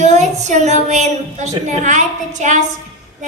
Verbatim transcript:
Дивіться новин, тож не гайте час.